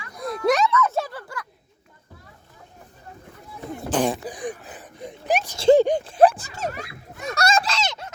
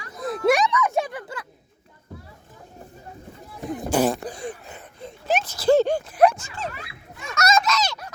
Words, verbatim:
Nie możemy brać. Teczki, teczki.